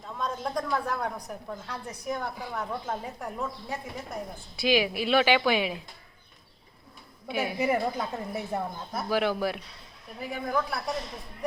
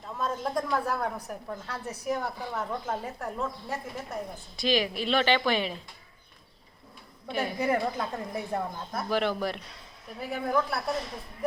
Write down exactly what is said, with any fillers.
અમારે લગ્નમાં જવાનું છે પણ સાંજે સેવા કરવા રોટલા લેતા લોટ ન્યાથી લેતા આવ્યા છે ઠીક ઈ લોટ આપ્યો એને બધા ઘરે રોટલા કરીને લઈ જવાના હતા બરોબર તો મેં અમે રોટલા કરીને